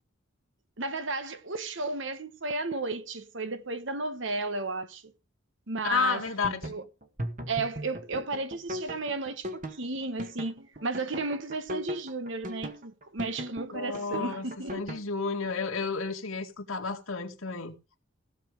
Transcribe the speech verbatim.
Na verdade, o show mesmo foi à noite, foi depois da novela, eu acho. Ah, Mas verdade. eu, é, eu, eu, eu parei de assistir à meia-noite um pouquinho, assim. Mas eu queria muito ver Sandy Júnior, né? Que mexe com o meu coração. Nossa, Sandy Júnior, eu, eu, eu cheguei a escutar bastante também.